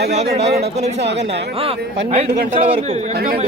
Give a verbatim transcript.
ఆగండి ఆగండి ఒక్క నిమిషం ఆగన్నా. పన్నెండు గంటల వరకు పన్నెండు